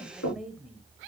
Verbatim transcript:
had made me.